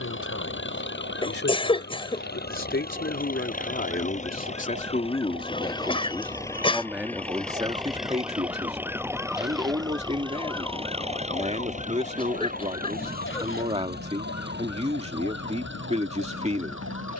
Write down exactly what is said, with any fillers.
In time, we shall find that the statesmen who rank high among the successful rulers of their countries are men of unselfish patriotism, and almost invariably men of personal uprightness and morality, and usually of deep religious feeling.